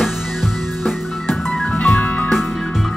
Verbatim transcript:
(no speech)